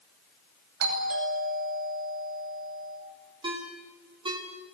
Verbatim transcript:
(no speech)